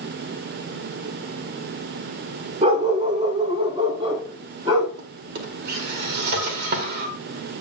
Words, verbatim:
(no speech)